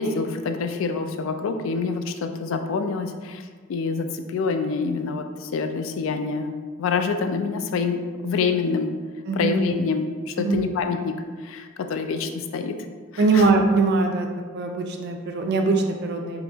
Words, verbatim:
Ездил, фотографировал всё вокруг, и мне вот что-то запомнилось и зацепило меня именно вот "Северное сияние". Ворожит оно меня своим временным Мгм. проявлением, что это не Мгм. памятник, который вечно стоит. Понимаю понимаю, да, такое обычное приро необычное природное